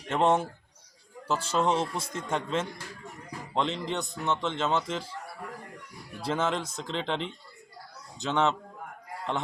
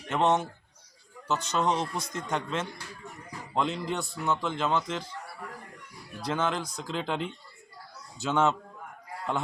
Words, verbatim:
এবং তৎসহ উপস্থিত থাকবেন অল ইন্ডিয়া সুন্নাতুল জামাতের জেনারেল সেক্রেটারি জনাব